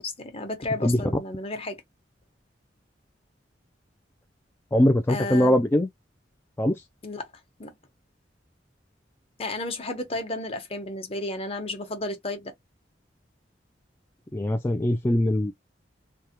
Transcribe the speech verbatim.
بس يعني انا بترعب بتحبي فيلم؟ اصلا من غير حاجه. عمرك ما اتفرجت على فيلم رعب أه. قبل كده خالص؟ لا. لا. يعني انا مش بحب التايب ده من الافلام بالنسبه لي، يعني انا مش بفضل التايب ده. يعني مثلا ايه الفيلم